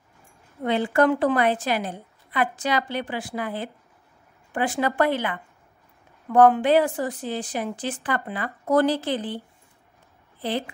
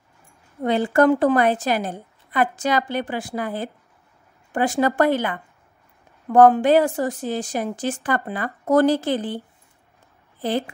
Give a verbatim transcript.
Welcome to my channel. आजचे आपले प्रश्न आहेत। प्रश्न पहिला, बॉम्बे असोसिएशनची स्थापना कोणी केली? एक.